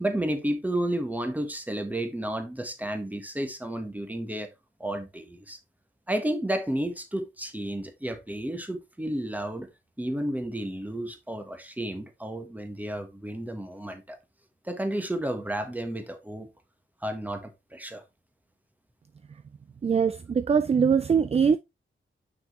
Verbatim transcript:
But many people only want to celebrate, not the stand beside someone during their odd days. I think that needs to change. A player should feel loved even when they lose or ashamed or when they are win the moment. The country should have wrapped them with a hope or not a pressure. Yes, because losing is